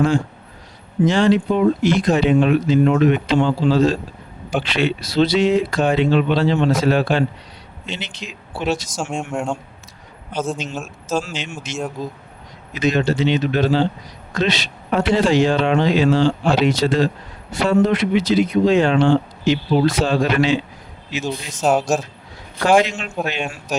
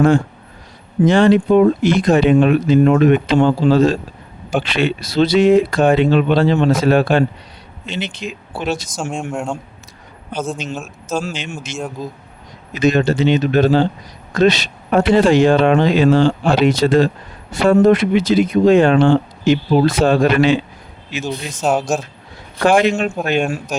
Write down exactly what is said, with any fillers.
ആണ് ഞാനിപ്പോൾ ഈ കാര്യങ്ങൾ നിന്നോട് വ്യക്തമാക്കുന്നത്. പക്ഷേ സുജയെ കാര്യങ്ങൾ പറഞ്ഞ് മനസ്സിലാക്കാൻ എനിക്ക് കുറച്ച് സമയം വേണം. അത് നിങ്ങൾ തന്നേ മതിയാകൂ. ഇത് കേട്ടതിനെ തുടർന്ന് ക്രിഷ് അതിന് തയ്യാറാണ് എന്ന് അറിയിച്ചത് സന്തോഷിപ്പിച്ചിരിക്കുകയാണ് ഇപ്പോൾ സാഗറിനെ. ഇതോടെ സാഗർ കാര്യങ്ങൾ പറയാൻ